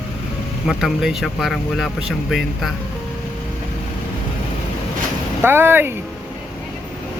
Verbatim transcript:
matamlay siya, parang wala pa siyang benta. Tay!